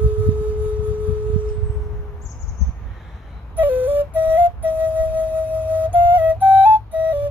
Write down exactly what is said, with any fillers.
(no speech)